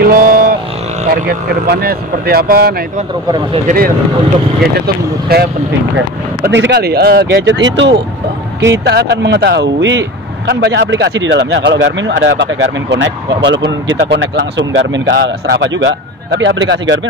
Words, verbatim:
Kilo target kedepannya seperti apa? Nah itu kan terukur ya Mas. Jadi untuk gadget itu menurut saya penting. Penting sekali. Uh, gadget itu kita akan mengetahui, kan banyak aplikasi di dalamnya. Kalau Garmin ada pakai Garmin Connect, walaupun kita connect langsung Garmin ke Strava juga, tapi aplikasi Garmin